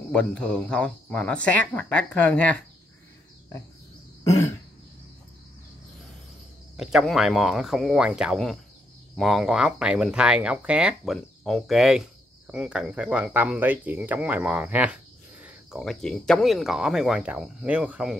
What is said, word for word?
bình thường thôi mà nó sát mặt đất hơn ha. Đây. Cái chống mài mòn không có quan trọng, mòn con ốc này mình thay ốc khác bình ok, không cần phải quan tâm tới chuyện chống mài mòn ha. Còn cái chuyện chống dính cỏ mới quan trọng, nếu không